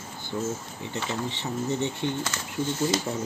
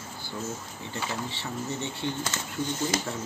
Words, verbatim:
so এটাকে আমি সামনে রেখেই শুরু করি তাহলে